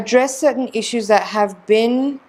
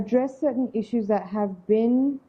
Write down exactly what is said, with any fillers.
address certain issues that have been